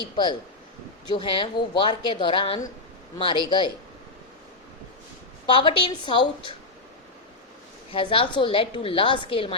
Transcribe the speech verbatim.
People जो हैं वो वार के दौरान मारे गए। Poverty in south has also led to large scale